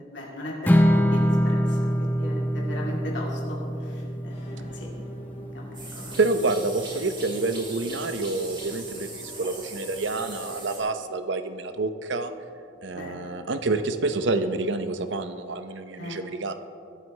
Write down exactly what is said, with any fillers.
Beh, non è per niente Espresso, quindi è è veramente tosto. Ehm, sì, è un Però guarda, posso dirti a livello culinario, ovviamente preferisco la cucina italiana, la pasta, guai che me la tocca, eh, anche perché spesso sai gli americani cosa fanno, almeno i miei amici Mh. americani?